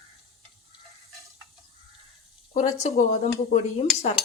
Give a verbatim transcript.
കുറച്ച് ഗോതമ്പ് പൊടിയും ശർക്കര